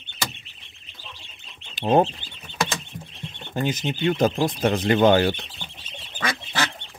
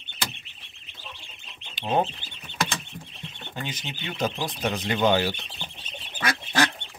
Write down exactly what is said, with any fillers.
Оп. Они ж не пьют, а просто разливают.